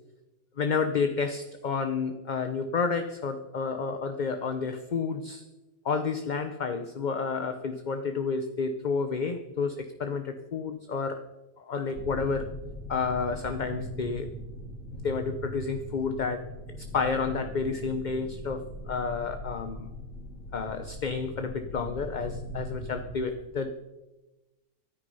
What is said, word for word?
whenever they test on uh, new products, or, or, or or their on their foods, all these landfills wha- uh, fills, what they do is they throw away those experimented foods, or or like whatever. Uh, sometimes they they might be producing food that expire on that very same day, instead of uh, um, uh, staying for a bit longer, as as much as the, the